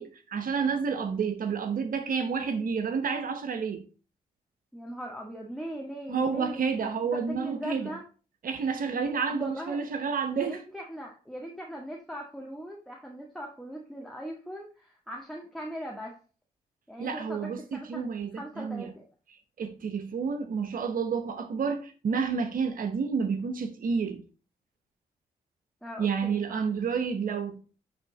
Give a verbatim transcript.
عشان انزل ابديت. طب الابديت ده كام؟ واحد جيجا. طب انت عايز عشرة ليه؟ يا نهار ابيض، ليه ليه هو ليه؟ كده، هو دماغه كده. احنا شغالين عنده مش هو اللي شغال عندنا. يا بنتي احنا يا بنتي احنا بندفع فلوس، احنا بندفع فلوس للايفون عشان كاميرا بس. يعني لا هو بصي في مميزات تانية. التليفون ما شاء الله الله اكبر مهما كان قديم ما بيكونش تقيل. يعني الاندرويد لو